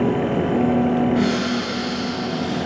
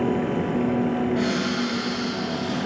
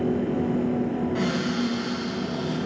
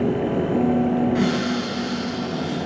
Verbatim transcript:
(no speech)